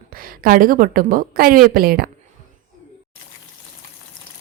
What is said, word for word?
കടുക് പൊട്ടുമ്പോൾ കരിവേപ്പില ഇടാം.